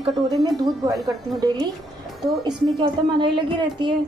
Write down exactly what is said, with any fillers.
कटोरे में दूध बॉयल करती हूँ डेली, तो इसमें क्या होता है मलाई लगी रहती है,